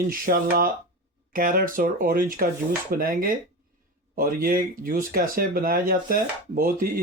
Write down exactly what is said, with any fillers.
इंशाल्लाह कैरेट्स और ऑरेंज का जूस बनाएंगे। और ये जूस कैसे बनाया जाता है, बहुत ही